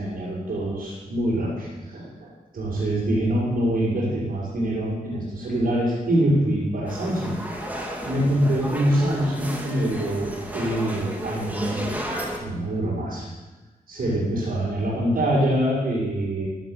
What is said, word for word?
dañaron todos muy rápido. Entonces dije, no, no voy a invertir más dinero en estos celulares y me fui para Samsung. Me compré un Samsung que me duró eh, años, no me duró más. Se le empezó a dañar la pantalla, eh,